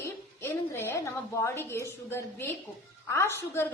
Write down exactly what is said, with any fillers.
ಏನಂದ್ರೆ ನಮ್ಮ ಬಾಡಿಗೆ ಶುಗರ್ ಬೇಕು. ಆ ಶುಗರ್